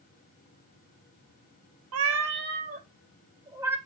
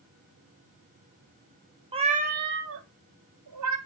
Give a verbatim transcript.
(no speech)